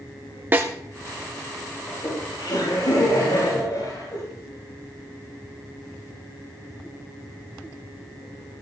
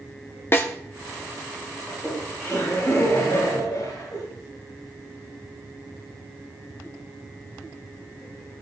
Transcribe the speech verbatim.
(no speech)